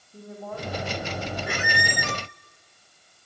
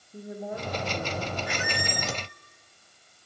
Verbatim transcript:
Even more complicated.